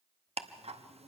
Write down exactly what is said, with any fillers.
(no speech)